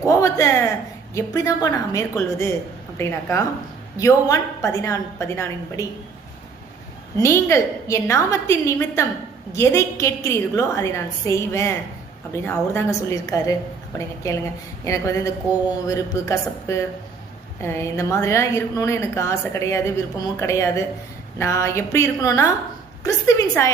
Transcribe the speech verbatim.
கோபத்தை எப்படி தான்ப்பா நான் மேற்கொள்வது அப்படின்னாக்கா, யோவான் பதினான்கு பதினான்கின் படி, நீங்கள் என் நாமத்தின் நிமித்தம் எதை கேட்கிறீர்களோ அதை நான் செய்வேன் அப்படின்னு அவர் தாங்க சொல்லியிருக்காரு அப்படின்னு கேளுங்க. எனக்கு வந்து இந்த கோபம், வெறுப்பு, கசப்பு இந்த மாதிரிலாம் இருக்கணும்னு எனக்கு ஆசை கிடையாது, விருப்பமும் கிடையாது. நான் எப்படி இருக்கணும்னா கிறிஸ்துவின் சாய